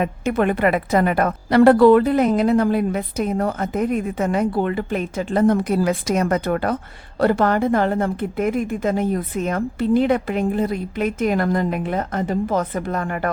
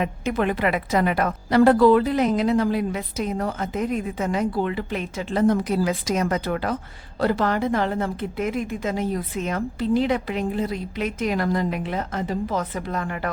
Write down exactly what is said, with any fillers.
അടിപൊളി പ്രൊഡക്റ്റ് ആണ് കേട്ടോ. നമ്മുടെ ഗോൾഡിൽ എങ്ങനെ നമ്മൾ ഇൻവെസ്റ്റ് ചെയ്യുന്നോ അതേ രീതിയിൽ തന്നെ ഗോൾഡ് പ്ലേറ്റഡിലും നമുക്ക് ഇൻവെസ്റ്റ് ചെയ്യാൻ പറ്റും കേട്ടോ. ഒരുപാട് നാൾ നമുക്ക് ഇതേ രീതിയിൽ തന്നെ യൂസ് ചെയ്യാം. പിന്നീട് എപ്പോഴെങ്കിലും റീപ്ലേറ്റ് ചെയ്യണം എന്നുണ്ടെങ്കിൽ അതും പോസിബിൾ ആണ് കേട്ടോ.